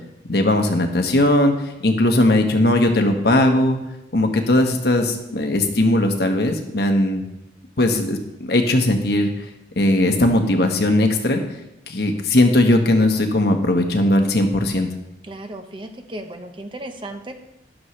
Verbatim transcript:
de vamos a natación, incluso me ha dicho, no, yo te lo pago, como que todas estas eh, estímulos tal vez me han pues hecho sentir eh, esta motivación extra que siento yo que no estoy como aprovechando al cien por ciento. Claro, fíjate que, bueno, qué interesante